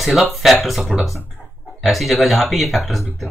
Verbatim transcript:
Cell of factors of production, ऐसी जगह जहां पे ये फैक्टर्स बिकते हैं।